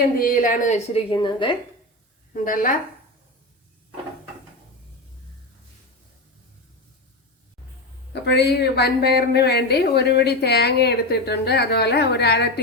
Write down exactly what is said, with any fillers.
തീയിലാണ് വെച്ചിരിക്കുന്നത്. ഉണ്ടല്ല അപ്പോൾ ഈ വൻപയറിന് വേണ്ടി ഒരു പിടി തേങ്ങ എടുത്തിട്ടുണ്ട്. അതുപോലെ ഒരു അര